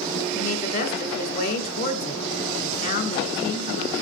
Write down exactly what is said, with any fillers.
Beneath the vest, his way towards it, down the